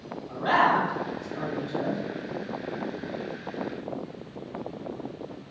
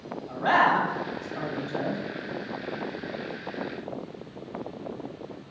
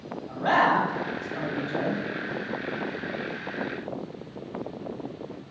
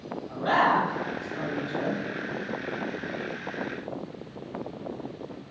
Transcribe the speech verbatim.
A rat? Archie said.